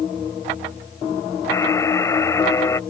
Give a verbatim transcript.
(no speech)